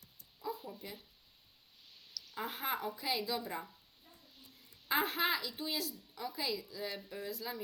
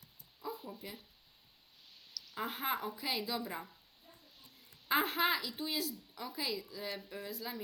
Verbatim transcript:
O chłopie. Aha, okej, okay, dobra. Aha, i tu jest... Okej, okay, z lami